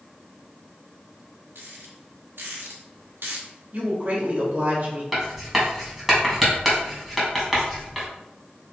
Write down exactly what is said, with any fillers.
You will greatly oblige me.